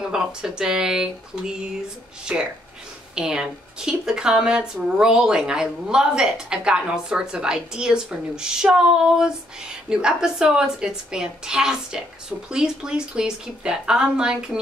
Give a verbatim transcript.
about today, please share and keep the comments rolling. I love it. I've gotten all sorts of ideas for new shows, new episodes. It's fantastic. So please, please, please keep that online community